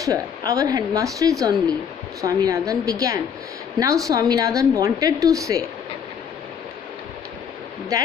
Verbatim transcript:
Our headmaster is only, Swaminathan began. Now Swaminathan wanted to say that